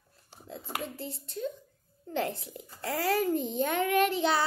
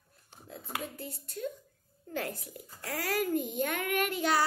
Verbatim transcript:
Let's put these two nicely. And we are ready, guys.